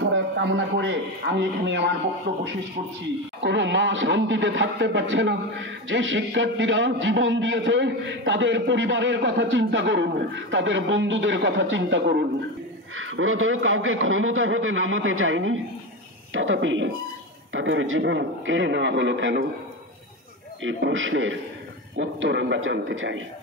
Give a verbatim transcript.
কামনা করে আমি এখানে আমার বক্তব্য শেষ করছি। কোন মা শান্তিতে থাকতে পারছে না। যে শিক্ষার্থীরা জীবন দিয়েছে তাদের পরিবারের কথা চিন্তা করুন, তাদের বন্ধুদের কথা চিন্তা করুন। ওরা তো কাউকে ক্ষমতা হতে নামাতে চায়নি, তথাপি তাদের জীবন কেড়ে নেওয়া হলো কেন? এই প্রশ্নের উত্তর আমরা জানতে চাই।